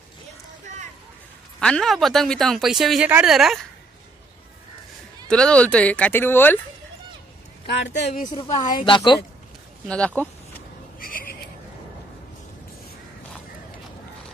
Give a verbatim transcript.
आण ना पतंग बितंग, पैसे विषय काढ जरा. तुला तर बोलतोय काहीतरी बोल. काढतोय वीस रुपये आहे. दाखव ना दाखव.